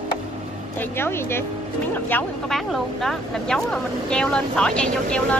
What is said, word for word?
Dây dấu gì vậy? Miếng làm dấu em có bán luôn đó, làm dấu rồi mình treo lên, xỏ dây vô treo lên.